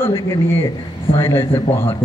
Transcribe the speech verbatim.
के लिए साइड से बाहर